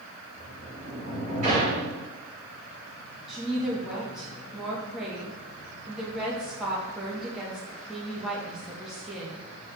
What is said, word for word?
She neither wept nor prayed, and the red spot burned against the creamy whiteness of her skin.